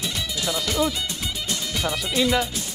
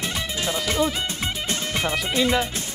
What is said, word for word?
We gaan naar zijn oet. We gaan naar zijn ine.